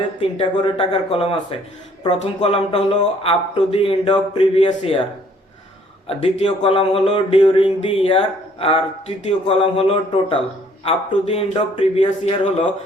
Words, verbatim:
তিনটা করে টাকার কলাম আছে। প্রথম কলামটা হলো up to the end of previous year, দ্বিতীয় কলাম হলো ডিউরিং দি ইয়ার, আর তৃতীয় কলাম হলো total. Up to the end of previous year হলো